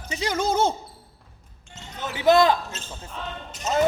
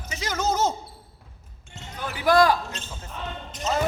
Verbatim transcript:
제키야 로로 어 리바 됐어 됐어 아유